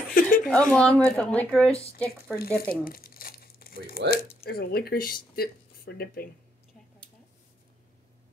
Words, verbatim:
Along with a licorice stick for dipping. Wait, what? There's a licorice stick for dipping.